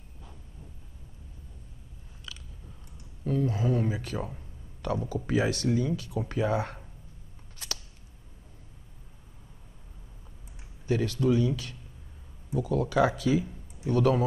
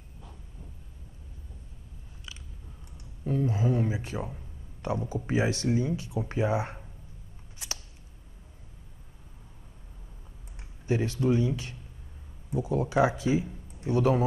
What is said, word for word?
um home aqui, ó. Tá, vou copiar esse link, copiar o endereço do link, vou colocar aqui e vou dar um nome